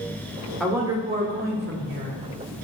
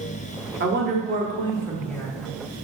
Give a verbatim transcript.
I wonder who are going from here.